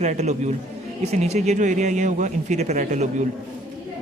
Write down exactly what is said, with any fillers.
Parietal lobule. इससे नीचे ये जो एरिया ये होगा इन्फीरियर पैराइटल लोब्यूल।